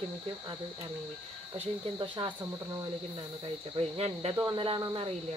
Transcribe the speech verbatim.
മിക്കും അത് ഇറങ്ങി. പക്ഷെ എനിക്കെന്തോ ശ്വാസം മുട്ടണ പോലെയൊക്കെ ഉണ്ടായിരുന്നു കഴിച്ചപ്പോൾ. ഞാൻ എൻ്റെ തോന്നലാണോന്ന് അറിയില്ല.